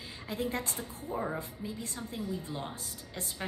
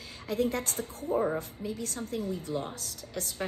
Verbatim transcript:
I think that's the core of maybe something we've lost, especially